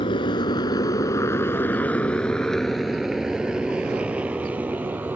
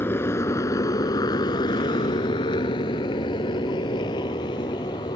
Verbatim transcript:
(no speech)